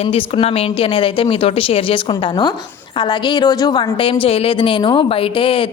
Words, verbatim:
ఏం తీసుకున్నాం ఏంటి అనేది అయితే మీతోటి షేర్ చేసుకుంటాను. అలాగే ఈరోజు వంట ఏం చేయలేదు, నేను బయటే